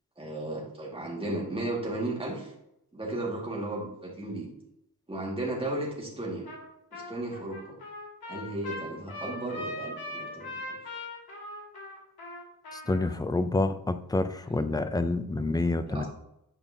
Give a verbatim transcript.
آه طيب، عندنا مية وتمانين ألف، ده كده الرقم اللي هو بادئين بيه. وعندنا دولة استونيا، استونيا في أوروبا، هل هي تعدادها أكبر ولا أقل من مية وتمانين ألف؟ استونيا في أوروبا أكتر ولا أقل من مية وتمانين؟ اه